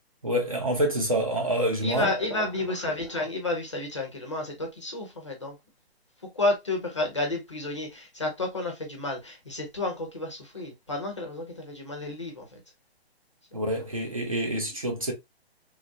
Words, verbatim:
Ouais, en fait, c'est ça. En- en- je- Il va, Moi, il va vivre sa vie, tran- il va vivre sa vie tranquillement. C'est toi qui souffres, en fait. Donc, pourquoi te garder prisonnier? C'est à toi qu'on a fait du mal. Et c'est toi encore qui vas souffrir. Pendant que la personne qui t'a fait du mal est libre, en fait. C'est ouais, et, et, et, et si tu obtiens,